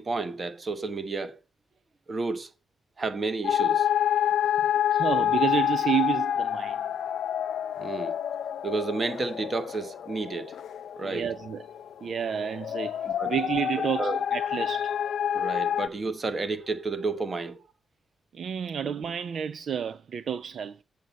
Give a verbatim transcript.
point that social media roots have many issues. Oh, because it just saves the mind. Mm. Because the mental detox is needed, right? Yes, yeah, and say But weekly detox at least. right, but youths are addicted to the dopamine. Mm, dopamine, it's uh, detox health.